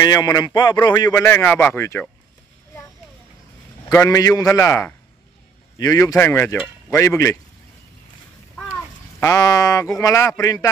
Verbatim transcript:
yang menempat bro yu balai ngabah yu cok. Kon mi yung thala. Yu yup thang we cok. Kau ibu beli. Ah, aku malah perintah.